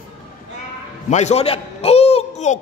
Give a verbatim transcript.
Mas olha o